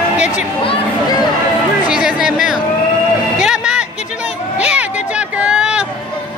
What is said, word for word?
Get your... She doesn't have mouth. Get up, Matt. Get your leg. Yeah, good job, girl.